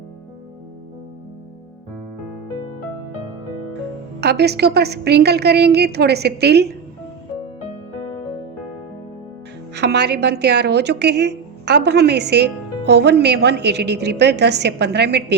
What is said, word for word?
अब इसके ऊपर स्प्रिंकल करेंगे थोड़े से तिल। हमारे बन तैयार हो चुके हैं। अब हम इसे ओवन में एक सौ अस्सी डिग्री पर दस से पंद्रह मिनट